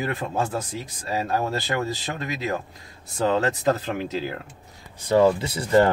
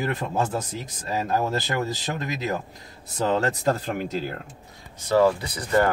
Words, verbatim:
Beautiful Mazda six, and I want to share with you show the video. So let's start from interior. So this is the